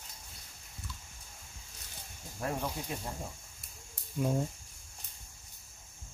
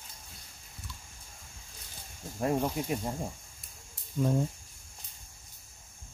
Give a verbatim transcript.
Đấy nó kia kia sáng rồi. Này.